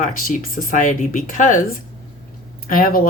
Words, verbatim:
Black Sheep Society because I have a